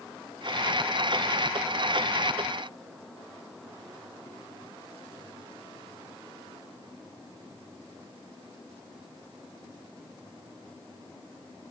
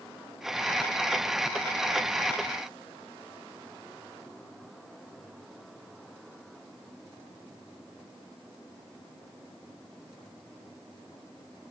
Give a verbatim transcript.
(no speech)